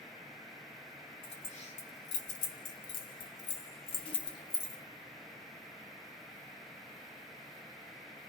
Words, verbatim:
(no speech)